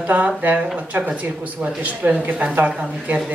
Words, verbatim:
De csak a cirkusz volt, és tulajdonképpen tartalmi kérdés.